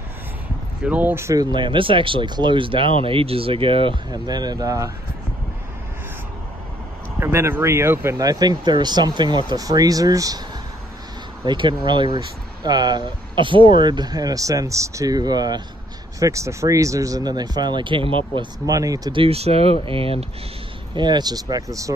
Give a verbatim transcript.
Good old Foodland. This actually closed down ages ago, and then it uh, and then it reopened. I think there was something with the freezers. They couldn't really re uh, afford, in a sense, to uh, fix the freezers, and then they finally came up with money to do so, and yeah, it's just back to the store.